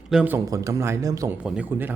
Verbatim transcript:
เริ่มส่งผลกำไรเริ่มส่งผลให้คุณได้รับ